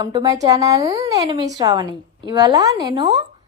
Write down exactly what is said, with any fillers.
Welcome to my channel. నేను మీ శ్రావణి. ఇవాళ నేను